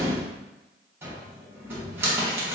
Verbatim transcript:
(no speech)